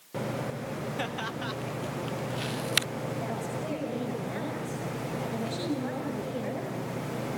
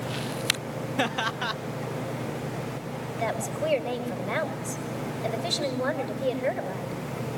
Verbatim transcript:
That was a queer name for the mountains, and the fisherman wondered if he had heard about it.